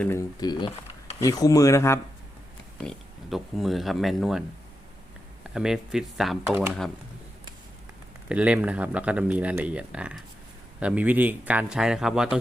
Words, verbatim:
หนึ่งถือมีคู่มือนะครับนี่ตัวคู่มือครับแมนนวล Amazfit สาม Pro นะครับเป็นเล่มนะครับแล้วก็จะมีรายละเอียดอ่ามีวิธีการใช้นะครับว่าต้อง